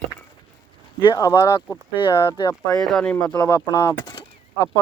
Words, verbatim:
ਜੇ ਅਵਾਰਾ ਕੁੱਤੇ ਆ ਤੇ ਆਪਾਂ ਇਹਦਾ ਨਹੀਂ ਮਤਲਬ ਆਪਣਾ ਆਪਾਂ